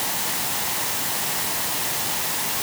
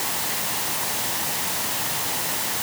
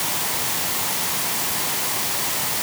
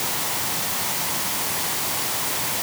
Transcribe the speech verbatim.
(no speech)